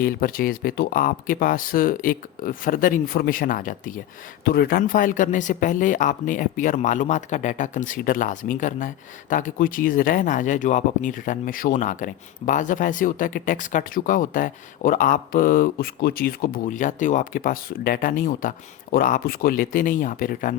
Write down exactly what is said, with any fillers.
Cell purchase पे, तो आपके पास एक फर्दर इन्फॉर्मेशन आ जाती है। तो रिटर्न फाइल करने से पहले आपने एफ पी आर मालूमात का डाटा कंसीडर लाजमी करना है, ताकि कोई चीज़ रह ना जाए जो आप अपनी रिटर्न में शो ना करें। बाज़ दफ़ा ऐसे होता है कि टैक्स कट चुका होता है और आप उसको चीज़ को भूल जाते हो, आपके पास डाटा नहीं होता और आप उसको लेते नहीं यहाँ पे रिटर्न